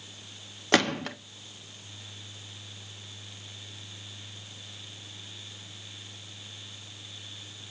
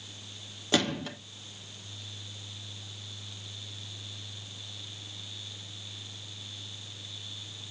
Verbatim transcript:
(no speech)